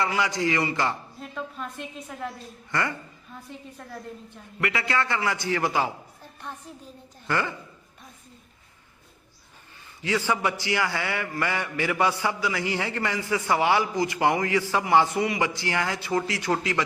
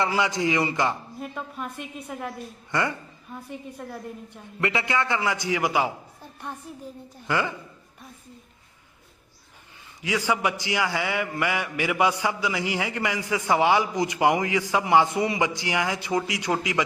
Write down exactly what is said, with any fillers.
करना चाहिए उनका? उन्हें तो फांसी की सजा दे है? फांसी की सजा देनी चाहिए। बेटा क्या करना चाहिए बताओ? सर फांसी देनी चाहिए। है? फांसी। ये सब बच्चियां हैं, मैं मेरे पास शब्द नहीं है कि मैं इनसे सवाल पूछ पाऊं। ये सब मासूम बच्चियां हैं, छोटी छोटी